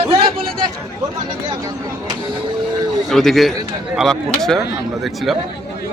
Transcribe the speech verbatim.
ওদিকে আলাপ করছে, আমরা দেখছিলাম।